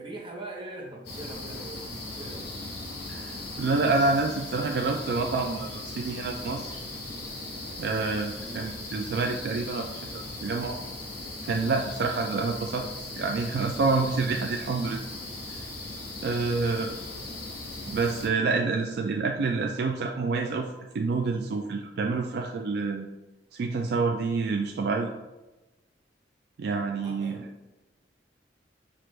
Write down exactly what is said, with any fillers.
ريحه بقى ايه ربنا. لا لا انا عن نفسي بصراحه جربت مطعم صيني هنا في مصر. آه، كان في الزمالك تقريبا ولا في التجمع. كان لا بصراحه انا اتبسطت يعني انا طبعا مفيش الريحه دي الحمد لله. آه، بس لا ال- ال- الاكل الاسيوي بصراحه مميز قوي في النودلز وفي ال- بيعملوا فراخ السويت اند ساور دي مش طبيعيه يعني.